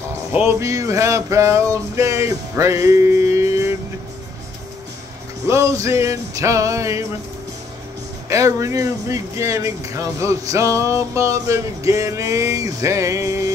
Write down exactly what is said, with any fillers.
Hope you have found a friend. Closing time. Every new beginning comes with some other beginning's end.